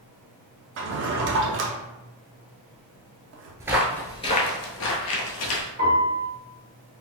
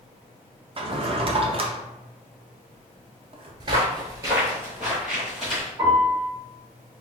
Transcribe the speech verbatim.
(no speech)